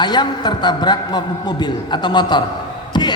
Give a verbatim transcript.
Ayam tertabrak mobil atau motor.